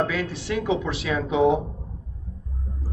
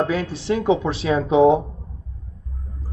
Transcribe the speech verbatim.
veinticinco por ciento